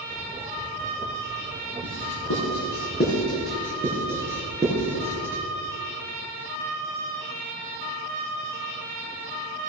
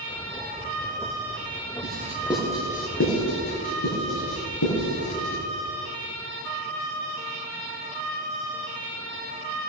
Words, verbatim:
(no speech)